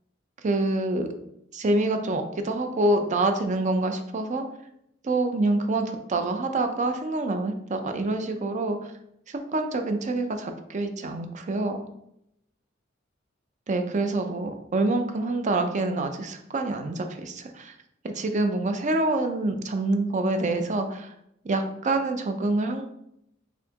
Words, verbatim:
그 재미가 좀 없기도 하고 '나아지는 건가?' 싶어서 또 그냥 그만뒀다가 하다가 생각나면 했다가 이런 식으로 습관적인 체계가 잡혀 있지 않고요. 네 그래서 뭐 '얼만큼 한다.'라기에는 아직 습관이 안 잡혀 있어요. 예 지금 뭔가 새로운 잡는 법에 대해서 약간은 적응을 한